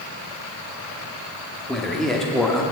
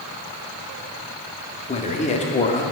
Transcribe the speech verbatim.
whether it is or